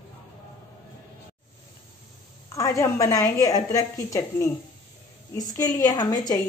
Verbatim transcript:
आज हम बनाएंगे अदरक की चटनी। इसके लिए हमें चाहिए